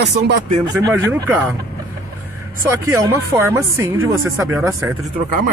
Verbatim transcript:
ação batendo, você imagina o carro. Só que é uma forma sim de você saber a hora certa de trocar a marcha.